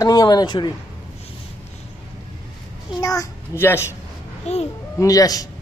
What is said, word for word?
नहीं है मैंने छुरी। यश यश